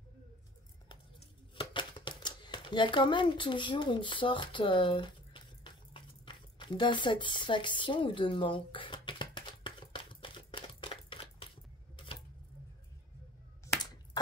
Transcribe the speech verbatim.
Il y a quand même toujours une sorte euh, d'insatisfaction ou de manque.